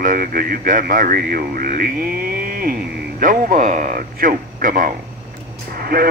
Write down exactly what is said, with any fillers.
Look, you got my radio leaned over. Choke, come on.